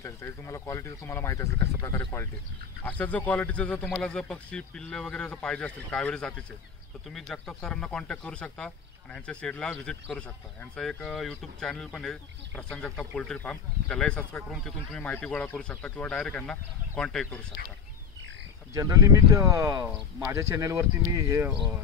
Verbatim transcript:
तरी तुम्हाला क्वालिटीचं तुम्हाला माहिती असेल कशा प्रकारे क्वालिटी. अशाच जर क्वालिटीचं जर तुम्हाला जर पक्षी पिल्ले वगैरे जर पाहिजे असतील कावेरी जातीचे तर तुम्ही जगताप सरांना कॉन्टॅक्ट करू शकता आणि यांच्या शेडला व्हिजिट करू शकता. यांचा एक यूट्यूब चॅनल पण आहे प्रशांत जगताप पोल्ट्री फार्म, त्यालाही सबस्क्राईब करून तिथून तुम्ही माहिती गोळा करू शकता किंवा डायरेक्ट यांना कॉन्टॅक्ट करू शकता. जनरली मी माझ्या चॅनलवरती मी हे